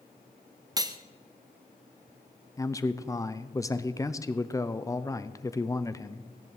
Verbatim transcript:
Ham's reply was that he guessed he would go all right if he wanted him.